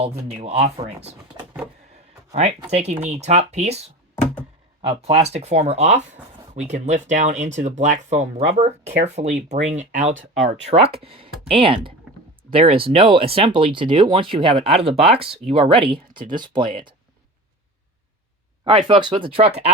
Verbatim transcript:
all the new offerings. All right, taking the top piece of plastic former off, we can lift down into the black foam rubber, carefully bring out our truck, and there is no assembly to do. Once you have it out of the box, you are ready to display it. All right, folks, with the truck out